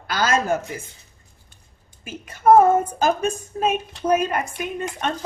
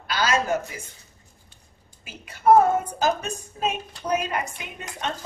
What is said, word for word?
I love this because of the snake plate. I've seen this